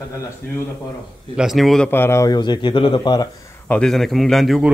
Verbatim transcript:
لاس نیو د پاره لاس نیو د پاره یو ځکه کېدل د پاره او دې ځنه کوم لاندې وګورو